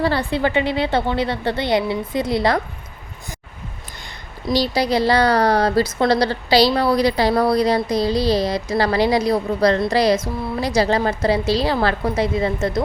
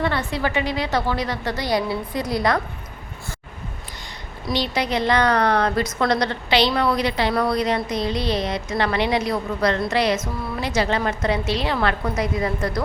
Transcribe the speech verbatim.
ನಾನು ಹಸಿ ಬಟಾಣಿನೇ ತೊಗೊಂಡಿದ್ದಂಥದ್ದು ಏನು ನೆನೆಸಿರಲಿಲ್ಲ. ನೀಟಾಗೆಲ್ಲ ಬಿಡಿಸ್ಕೊಂಡು ಅಂದ್ರೆ ಟೈಮ್ ಆಗೋಗಿದೆ ಟೈಮ್ ಆಗೋಗಿದೆ ಅಂತ ಹೇಳಿ ನಮ್ಮ ಮನೆಯಲ್ಲಿ ಒಬ್ಬರು ಬಂದರೆ ಸುಮ್ಮನೆ ಜಗಳ ಮಾಡ್ತಾರೆ ಅಂತೇಳಿ ನಾವು ಮಾಡ್ಕೊತಾ ಇದ್ದಿದ್ದಂಥದ್ದು.